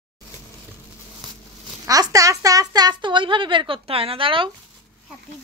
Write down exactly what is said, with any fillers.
আস্তে আস্তে আস্তে আস্তে ওইভাবে বের করতে হয় না, দাঁড়াও।